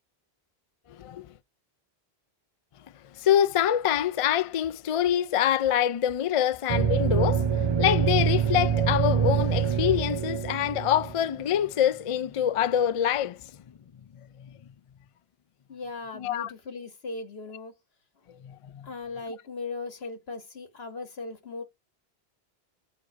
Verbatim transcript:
So sometimes I think stories are like the mirrors and windows, like they reflect our own experiences and offer glimpses into other lives. Yeah, beautifully said, you know. Uh, like mirrors help us see ourselves more